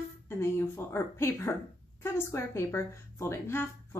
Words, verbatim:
and then you fold, or paper, cut a square paper, fold it in half, fold